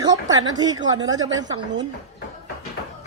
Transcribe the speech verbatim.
ครบแปดนาทีก่อนเดี๋ยวเราจะไปฝั่งนู้น